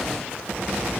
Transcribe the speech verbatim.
(no speech)